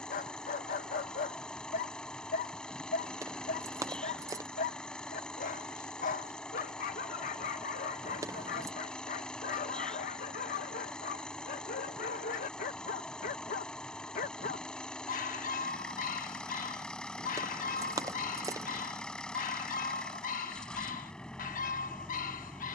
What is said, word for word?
(no speech)